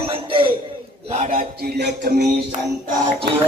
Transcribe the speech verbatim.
Mante lada cile kemisan taji